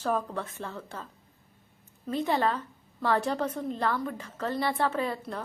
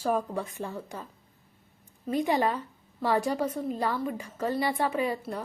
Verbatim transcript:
Shock बसला होता. मी त्याला माझ्यापासून लांब ढकलण्याचा प्रयत्न